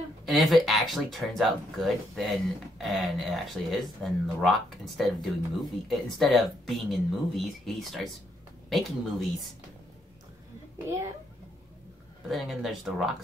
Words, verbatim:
And if it actually turns out good, then, and it actually is, then The Rock, instead of doing movie, instead of being in movies, he starts making movies. Yeah. But then again, there's The Rock